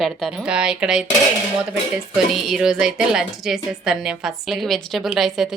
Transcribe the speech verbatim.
పెడతాను. ఇంకా ఇక్కడైతే మూత పెట్టేసుకొని ఈ రోజు అయితే లంచ్ చేసేస్తాను నేను. ఫస్ట్ వెజిటేబుల్ రైస్ అయితే